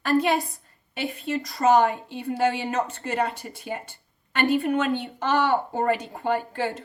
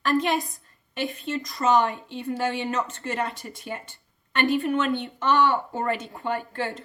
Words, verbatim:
And yes, if you try, even though you're not good at it yet, and even when you are already quite good,